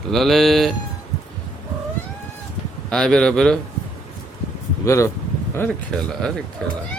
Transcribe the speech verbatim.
লালে আয় বেরো বেরো বেরো আরে খেলা আরে খেলা